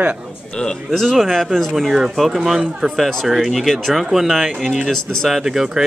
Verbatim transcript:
Ugh. This is what happens when you're a Pokemon professor and you get drunk one night and you just decide to go crazy.